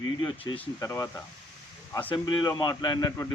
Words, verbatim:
video చేసిన తర్వాత అసెంబ్లీలో మాట్లాడినటువంటి